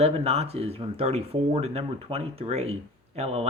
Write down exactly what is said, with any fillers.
Seven notches from thirty-four to number twenty-three. L L